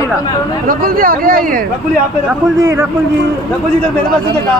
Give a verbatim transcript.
रकुल जी आगे आइए। रकुल जी रकुल जी रकुल जी रकुल जी मेरे पास से